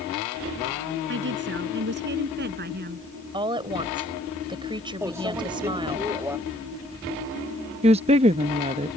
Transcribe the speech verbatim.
I did so, and was fed and fed by him. All at once, the creature began to smile. He was bigger than the others,